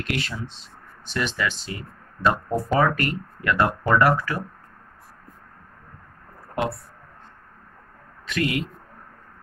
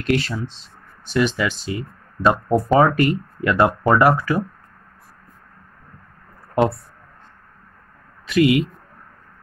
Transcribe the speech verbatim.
specifications says that see the property yeah the product of three